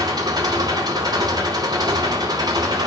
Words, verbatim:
(no speech)